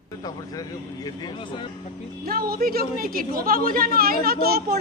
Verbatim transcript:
না, অভিযোগ নেই কি ডোবা বোঝানো আইনত